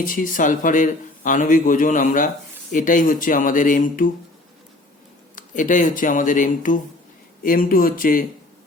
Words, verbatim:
সালফারের আণবিক ওজন আমরা, এটাই হচ্ছে আমাদের এম টু, এটাই হচ্ছে আমাদের এম টু। এম টু হচ্ছে